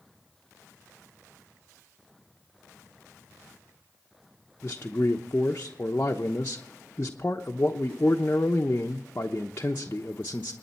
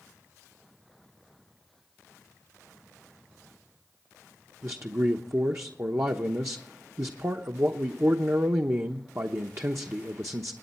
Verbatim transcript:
This degree of force or liveliness is part of what we ordinarily mean by the intensity of a sensation.